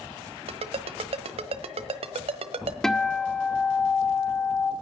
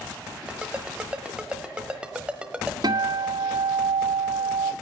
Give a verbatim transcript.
(no speech)